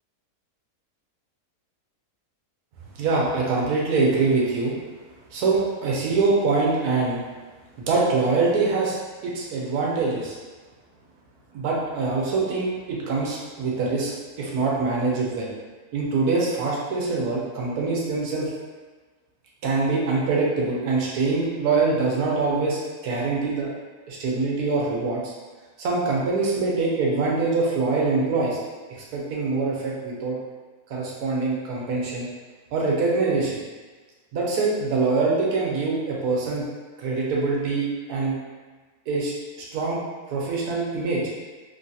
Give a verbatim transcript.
Yeah, I completely agree with you. So I see your point and that loyalty has its advantages, but I also think it comes with a risk if not managed well. In today's fast-paced world, companies themselves can be unpredictable, and staying loyal does not always guarantee the stability or rewards. Some companies may take advantage of loyal employees, expecting more effect without corresponding compensation or recognition. That said, the loyalty can give a person credibility and a s- strong professional image.